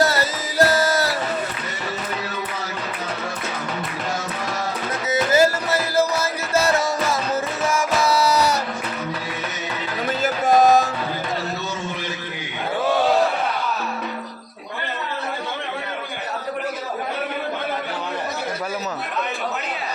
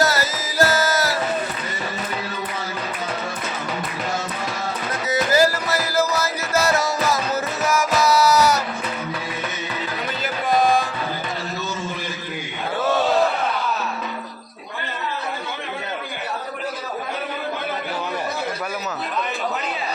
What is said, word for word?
பலமா